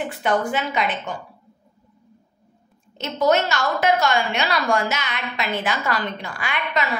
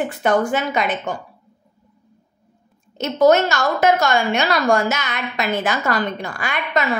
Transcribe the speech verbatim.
Six thousand கிடைக்கும். இப்போ இங்கே அவுட்டர் காலம்லையும் நம்ம வந்து ஆட் பண்ணி தான் காமிக்கணும். ஆட் பண்ணோம்